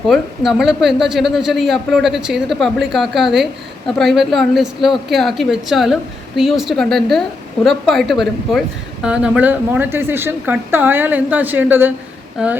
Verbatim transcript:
അപ്പോൾ നമ്മളിപ്പോൾ എന്താ ചെയ്യേണ്ടതെന്ന് വെച്ചാൽ ഈ അപ്ലോഡൊക്കെ ചെയ്തിട്ട് പബ്ലിക് ആക്കാതെ പ്രൈവറ്റിലോ അൺലിസ്റ്റിലോ ഒക്കെ ആക്കി വെച്ചാലും റീയൂസ്ഡ് കണ്ടൻറ്റ് ഉറപ്പായിട്ട് വരും. അപ്പോൾ നമ്മൾ മോണിറ്റൈസേഷൻ കട്ടായാൽ എന്താ ചെയ്യേണ്ടത്?